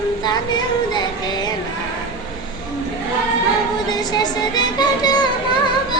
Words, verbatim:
সন্তানেও দেখে না, মাবুদ শেষ দেখাটা মা